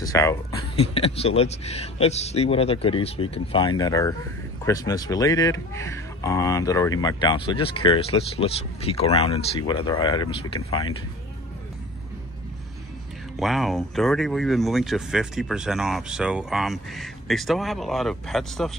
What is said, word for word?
this out. So let's let's see what other goodies we can find that are Christmas related, um, that are already marked down. So just curious. Let's let's peek around and see what other items we can find. Wow, they're already even moving to fifty percent off. So um, they still have a lot of pet stuff.